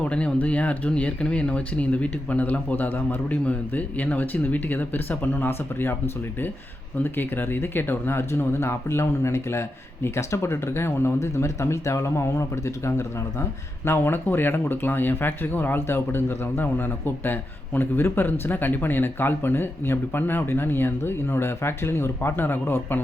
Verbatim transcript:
உடனே வந்து ஏன் அர்ஜுன் ஏற்கனவே என்னை வச்சு நீ இந்த வீட்டுக்கு பண்ணதெல்லாம் போதாதான், மறுபடியும் வந்து என்னை வச்சு இந்த வீட்டுக்கு எதாவது பெருசாக பண்ணணும்னு ஆசைப்படுறியா அப்படின்னு சொல்லிட்டு வந்து கேட்குறாரு. இது கேட்ட உடனே அர்ஜுன் வந்து நான் அப்படிலாம் ஒன்றும் நினைக்கல, நீ கஷ்டப்பட்டுருக்கேன், உன்னை வந்து இந்த மாதிரி தமிழ் தேவையில்லாமல் அவமானப்படுத்திட்டு இருக்காங்கிறதுனால தான் நான் உனக்கும் ஒரு இடம் கொடுக்கலாம், என் ஃபேக்ட்ரிக்கும் ஒரு ஆள் தேவைப்படுங்கிறதுனால தான் உன்னை நான் கூப்பிட்டேன். உனக்கு விருப்பம் இருந்துச்சுன்னா கண்டிப்பாக நீ எனக்கு கால் பண்ணு, நீ அப்படி பண்ண அப்படின்னா நீ வந்து என்னோடய ஃபேக்ட்ரியில் நீ ஒரு பார்ட்னராக கூட ஒர்க் பண்ணலாம்.